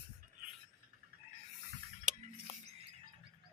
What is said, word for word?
(no speech)